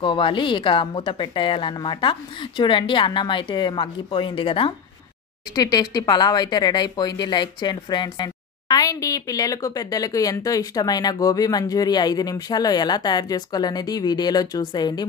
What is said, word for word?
పెట్టుకోవాలి. ఇక మూత పెట్టేయాలన్నమాట. చూడండి అన్నం అయితే మగ్గిపోయింది కదా. టేస్టీ టేస్టీ పలావ్ అయితే రెడీ అయిపోయింది. లైక్ చేయండి ఫ్రెండ్స్. అండి పిల్లలకు పెద్దలకు ఎంతో ఇష్టమైన గోబీ మంచూరియా ఐదు నిమిషాల్లో ఎలా తయారు చేసుకోవాలనేది వీడియోలో చూసేయండి.